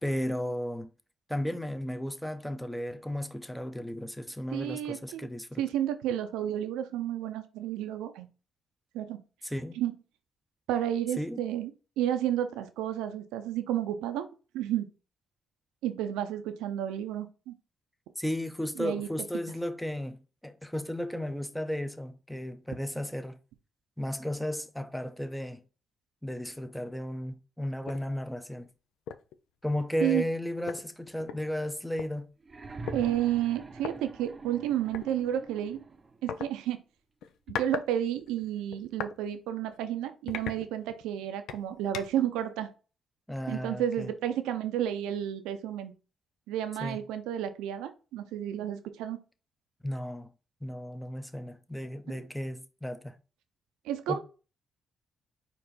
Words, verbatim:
pero también me, me gusta tanto leer como escuchar audiolibros, es una de las Sí, es cosas que que sí disfruto. siento que los audiolibros son muy buenos para ir luego, ay, perdón, Sí, para ir sí, este, ir haciendo otras cosas, o estás así como ocupado y pues vas escuchando el libro sí, y justo, ahí te justo es lo fijas. que, eh, justo es lo que me gusta de eso, que puedes hacer más cosas aparte de, de disfrutar de un, una buena narración. ¿Cómo qué Sí, libro has escuchado, digo, has leído? eh, fíjate que últimamente el libro que leí es que yo lo pedí y lo pedí por una página y no me di cuenta que era como la versión corta. Ah, Entonces, este, ok, prácticamente leí el resumen. Se llama El sí, cuento de la criada. No sé si lo has escuchado. no, no, no me suena. ¿De, de qué es- trata? Es como, O-